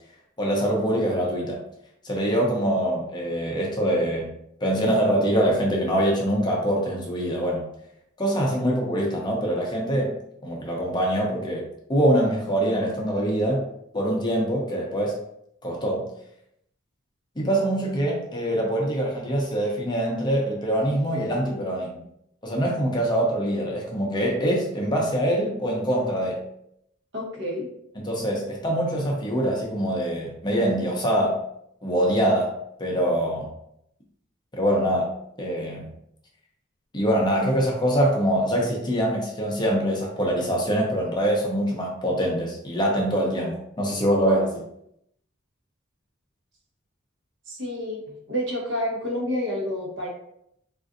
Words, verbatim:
o la salud pública es gratuita. Se le dio como eh, esto de pensiones de retiro a la gente que no había hecho nunca aportes en su vida. Bueno, cosas así muy populistas, ¿no? Pero la gente como que lo acompaña porque hubo una mejoría en el estándar de vida por un tiempo que después costó. Y pasa mucho que eh, la política argentina se define entre el peronismo y el antiperonismo. O sea, no es como que haya otro líder, es como que es en base a él o en contra de. Ok. Entonces, está mucho esa figura así como de media endiosada u odiada, pero, pero bueno, nada. eh, y bueno, nada, creo que esas cosas como ya existían, existieron siempre, esas polarizaciones, pero en redes son mucho más potentes y laten todo el tiempo. No sé si vos lo ves así. Sí, de hecho acá en Colombia hay algo